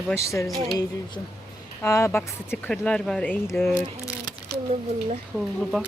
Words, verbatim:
Başlarız evet. Eylül'cüm. Aa bak stickerlar var Eylül. Evet, pullu pullu. Pullu bak.